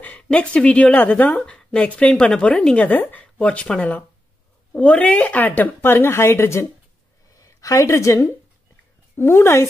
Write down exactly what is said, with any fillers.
Next வீடியோல அதை தான் நான் எக்ஸ்பிளைன் பண்ண போறேன். நீங்க அதை வாட்ச் பண்ணலாம். ஒரே ஆட்டம் பாருங்க, ஹைட்ரஜன் ஹைட்ரஜன் மூணு